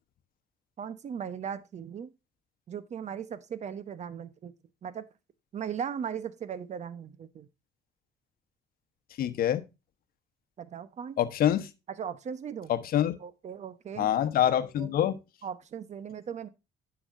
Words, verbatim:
कौन सी महिला थी जो कि हमारी सबसे पहली प्रधानमंत्री थी, मतलब महिला हमारी सबसे पहली प्रधानमंत्री थी? ठीक है, बताओ कौन? ऑप्शंस? अच्छा ऑप्शंस भी दो। ऑप्शंस? ओके ओके हाँ, चार ऑप्शन दो। ऑप्शंस देने में तो मैं